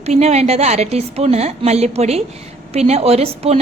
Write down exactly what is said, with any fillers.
പിന്നെ വേണ്ടത് അര ടീസ്പൂണ് മല്ലിപ്പൊടി, പിന്നെ ഒരു സ്പൂൺ